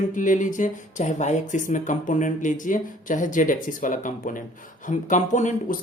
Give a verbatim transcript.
ले लीजिए, चाहे वाई एक्सिस में कंपोनेंट लीजिए, चाहे जेड एक्सिस वाला कंपोनेंट, हम कंपोनेंट उस